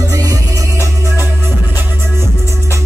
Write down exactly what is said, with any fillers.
(no speech)